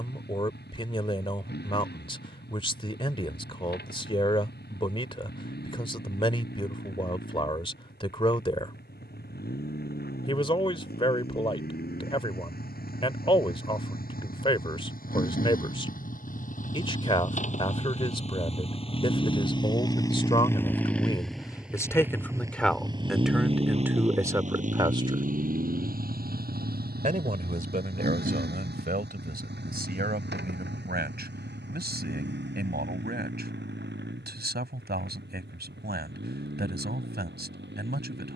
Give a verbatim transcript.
or Peñaleno Mountains, which the Indians called the Sierra Bonita because of the many beautiful wildflowers that grow there. He was always very polite to everyone, and always offering to do favors for his neighbors. Each calf, after it is branded, if it is old and strong enough to wean, is taken from the cow and turned into a separate pasture. Anyone who has been in Arizona and failed to visit the Sierra Bonita Ranch missed seeing a model ranch to several thousand acres of land that is all fenced and much of it